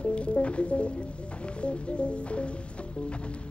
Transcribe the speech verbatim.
(no speech)